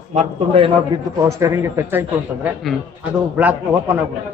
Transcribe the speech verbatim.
ಮರದಿಂದ ಏನಾದ್ರು ಬಿದ್ದು ಪವರ್ ಸ್ಟೇರಿಂಗ್ ಟಚ್ ಆಯ್ತು ಅಂತಂದ್ರೆ ಅದು ಬ್ಲಾಕ್ ಓಪನ್ ಆಗ್ಬಿಡುತ್ತೆ.